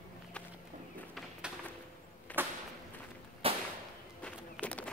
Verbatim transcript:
(no speech)